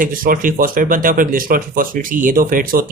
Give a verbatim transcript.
glycerol three phosphate बनता है, फिर ग्लिसरॉल थ्री फॉस्फेट की ये दो फेट्स होती